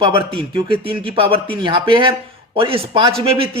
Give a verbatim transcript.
power तीन, क्योंकि तीन की पावर तीन यहाँ पे है और इस पांच में भी